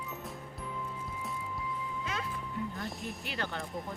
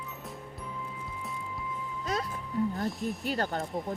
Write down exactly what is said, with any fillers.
え、あ、キッチーだからここ